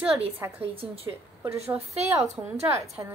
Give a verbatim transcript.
这里才可以进去，或者说非要从这儿才能